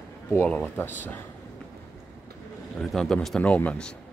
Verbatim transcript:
puolella tässä. Eli tää on tämmöstä No Man's